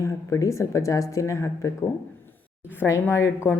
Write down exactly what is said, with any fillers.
ಹಾಕ್ಬಿಡಿ, ಸ್ವಲ್ಪ ಜಾಸ್ತಿನೇ ಹಾಕಬೇಕು. ಫ್ರೈ ಮಾಡಿ ಇಟ್ಕೊಂಡು